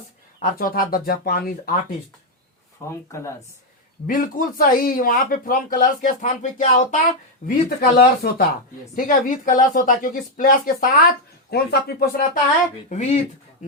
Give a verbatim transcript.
और चौथा the Japanese artist from colours. बिल्कुल सही, वहां पे फ्रॉम कलर्स के स्थान पे क्या होता, विथ कलर्स होता। ठीक है, विथ कलर्स होता, क्योंकि स्प्लैश के साथ कौन सा प्रीपोजिशन आता है, विथ।